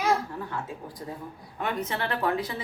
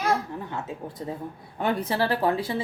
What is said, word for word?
আমার হাতে পড়ছে দেখো, আমার বিছানাটা কন্ডিশন